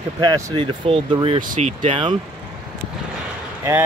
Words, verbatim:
capacity to fold the rear seat down.